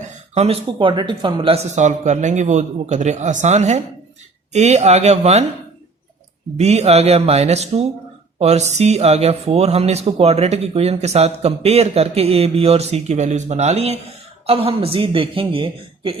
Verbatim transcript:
हम इसको quadratic formula से सॉल्व कर लेंगे, वो वो कदरे आसान है। ए आ गया वन, बी आ गया माइनस टू और सी आ गया फोर। हमने इसको क्वाड्रेटिक इक्वेशन के साथ कंपेयर करके ए, बी और सी की वैल्यूज बना ली हैं। अब हम मजीद देखेंगे कि